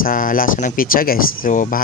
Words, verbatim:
sa lasa ng pizza guys. So